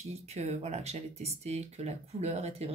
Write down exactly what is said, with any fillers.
que voilà que j'allais tester, que la couleur était